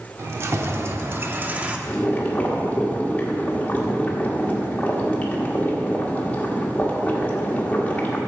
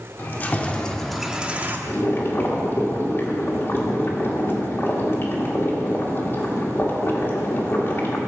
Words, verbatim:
(no speech)